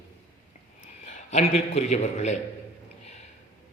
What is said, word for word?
அன்பிற்குரியவர்களே,